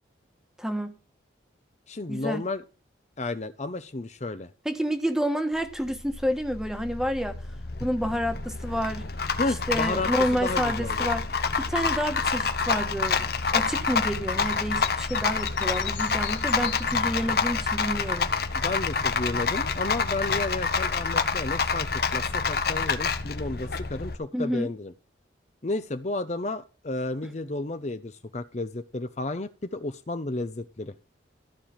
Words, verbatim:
Tamam. Şimdi Güzel. normal, aynen, ama şimdi şöyle. Peki midye dolmanın her türlüsünü söyleyeyim mi? Böyle hani var ya, bunun baharatlısı var. Heh, İşte baharatlısı normal daha güzel. sadesi var. Bir tane daha bir çeşit vardı. Açık mı geliyor? Ne değişik bir şey daha yapıyorlar. Ne diyeceğim de ben çok midye yemediğim için bilmiyorum. Ben de çok yemedim ama ben yer yerken anlatmayalım, fark etmez. Sokaktan yerim, limonu da sıkarım, çok Hı da hı. beğenirim. Neyse, bu adama e, midye dolma da yedir, sokak lezzetleri falan yap, bir de Osmanlı lezzetleri.